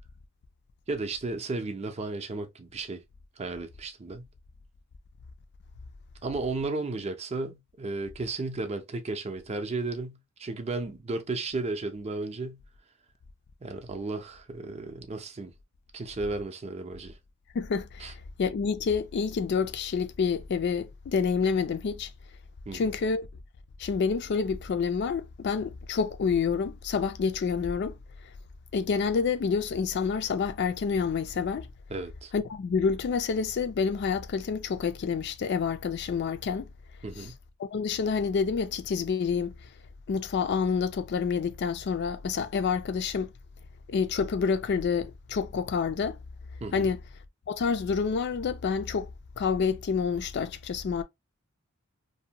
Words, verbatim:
Ya da işte sevgilinle falan yaşamak gibi bir şey hayal etmiştim ben. Ama onlar olmayacaksa e, kesinlikle ben tek yaşamayı tercih ederim. Çünkü ben dört beş kişiyle de yaşadım daha önce. Yani Allah e, nasıl diyeyim, kimseye vermesin öyle bir acı. Ya iyi ki iyi ki dört kişilik bir evi deneyimlemedim hiç. Hı. Çünkü şimdi benim şöyle bir problemim var. Ben çok uyuyorum. Sabah geç uyanıyorum. E, genelde de biliyorsun insanlar sabah erken uyanmayı sever. Evet. Hani bu gürültü meselesi benim hayat kalitemi çok etkilemişti ev arkadaşım varken. Hı hı. Onun dışında hani dedim ya titiz biriyim. Mutfağı anında toplarım yedikten sonra. Mesela ev arkadaşım e, çöpü bırakırdı, çok kokardı. Hı hı. Hani o tarz durumlarda ben çok kavga ettiğim olmuştu açıkçası.